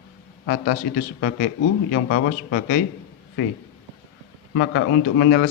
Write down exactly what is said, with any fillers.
atas itu sebagai U, yang bawah sebagai V. Maka untuk menyelesaikan